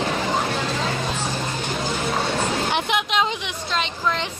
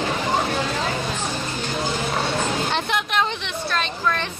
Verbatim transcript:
I thought that was a strike for us.